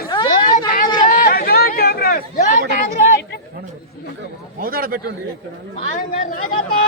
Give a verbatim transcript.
Congress